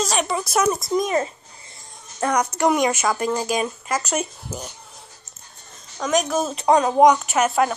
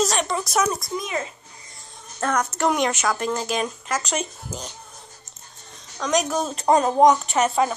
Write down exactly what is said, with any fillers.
Because I broke Sonic's mirror. I'll have to go mirror shopping again. Actually, yeah. I may go on a walk, try to find a